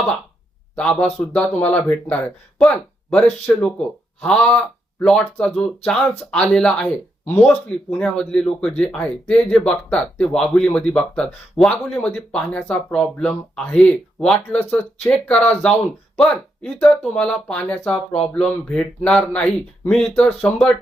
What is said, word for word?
ताबा ताबा सुद्धा तुम्हाला भेटणार आहे. पण बरेचसे लोक हा प्लॉटचा जो चान्स आलेला आहे, मोस्टली पुण्यामधले लोक जे आहे ते जे बघतात ते वाघोलीमध्ये बघतात. वाघोलीमध्ये पाण्याचा प्रॉब्लेम आहे, वाटलंच चेक करा जाऊन, पण इथं तुम्हाला पाण्याचा प्रॉब्लेम भेटणार नाही. मी इथं शंभर